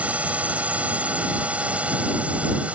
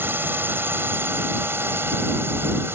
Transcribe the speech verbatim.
(no speech)